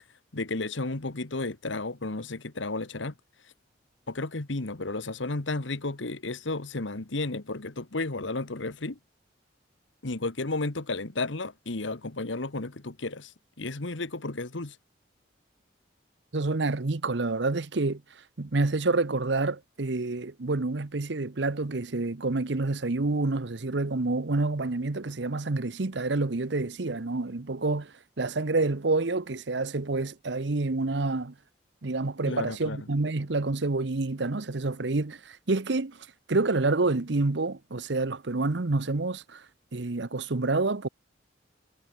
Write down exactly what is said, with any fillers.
de que le echan un poquito de trago, pero no sé qué trago le echarán. O creo que es vino, pero lo sazonan tan rico que esto se mantiene, porque tú puedes guardarlo en tu refri y en cualquier momento calentarlo y acompañarlo con lo que tú quieras. Y es muy rico porque es dulce. Eso suena rico, la verdad es que me has hecho recordar, eh, bueno, una especie de plato que se come aquí en los desayunos o se sirve como un acompañamiento que se llama sangrecita, era lo que yo te decía, ¿no? Un poco la sangre del pollo que se hace pues ahí en una, digamos, Claro, preparación, claro. una mezcla con cebollita, ¿no? Se hace sofreír. Y es que creo que a lo largo del tiempo, o sea, los peruanos nos hemos eh, acostumbrado a